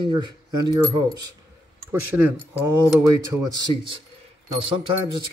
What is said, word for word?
your end of your hose. Push it in all the way till it seats. Now sometimes it's